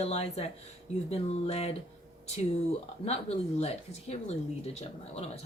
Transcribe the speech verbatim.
Realize that you've been led to, not really led, because you can't really lead a Gemini. What am I talking